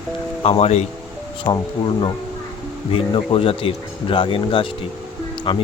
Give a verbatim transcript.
আমার এই সম্পূর্ণ ভিন্ন প্রজাতির ড্রাগন গাছটি আমি